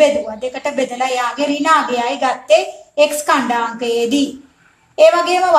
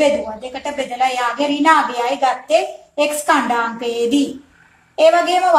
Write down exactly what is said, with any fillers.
බෙදුවා. දෙකට බෙදලා යාගේ ඍණ අගයයි ගත්තේ x කණ්ඩාංකයේදී. ඒ වගේම